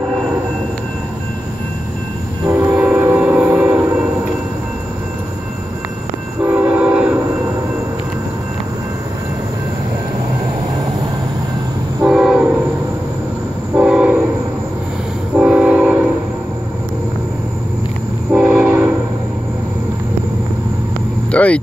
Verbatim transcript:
Oi.